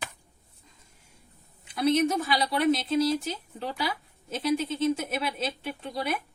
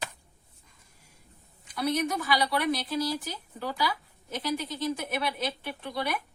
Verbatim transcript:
আমি কিন্তু ভালো করে মেখে নিয়েছি ডোটা। এখান থেকে কিন্তু এবার একটু একটু করে